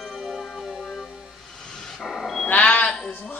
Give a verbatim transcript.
That is what